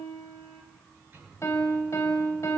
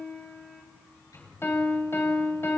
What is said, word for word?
(no speech)